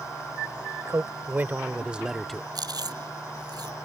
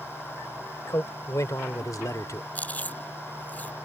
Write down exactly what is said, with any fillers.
Cope went on with his letter to it.